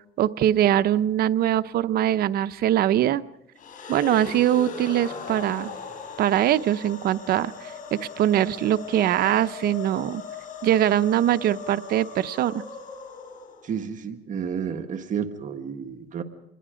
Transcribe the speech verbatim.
o que idearon una nueva forma de ganarse la vida, bueno, han sido útiles para, para ellos en cuanto a exponer lo que hacen o llegar a una mayor parte de personas. Sí, sí, sí, eh, es cierto. Y claro.